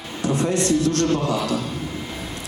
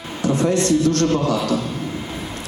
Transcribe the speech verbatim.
Професій дуже багато.